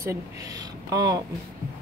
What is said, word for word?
and um